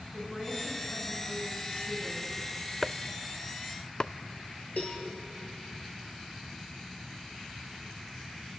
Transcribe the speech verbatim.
The branches of the Holy Spirit.